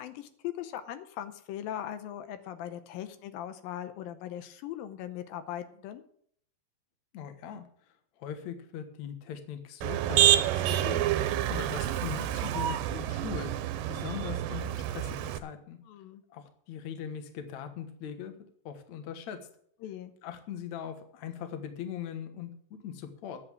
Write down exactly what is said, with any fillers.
Eigentlich typische Anfangsfehler, also etwa bei der Technikauswahl oder bei der Schulung der Mitarbeitenden. Oh ja, häufig wird die Technik so kompliziert oder das Team schwierig zu schulen, besonders in stressigen Zeiten. Hm. Auch die regelmäßige Datenpflege wird oft unterschätzt. Oje. Achten Sie da auf einfache Bedingungen und guten Support.